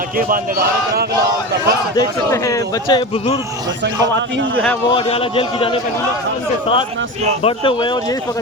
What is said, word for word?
देख सकते हैं बच्चे बुजुर्ग खवातीन जो है वो अडयाला जेल की जाने का निशान के साथ बढ़ते हुए और यही